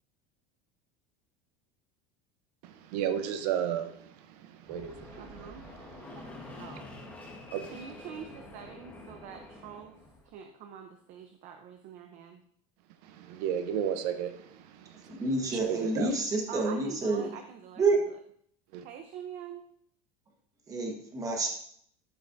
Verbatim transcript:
Yeah, we're just uh waiting for it. Okay. Can you change the settings so that trolls can't come on the stage without raising their hand? Yeah, give me one second. Nisha, Elise, sister oh, Elise. I can do it. I can do it. I can do it. Hey, Shimeon. Hey, Mash.